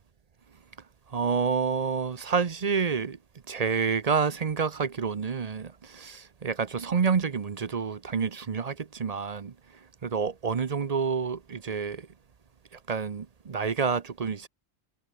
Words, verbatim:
어, 사실 제가 생각하기로는 약간 좀 성향적인 문제도 당연히 중요하겠지만 그래도 어- 어느 정도 이제 약간 나이가 조금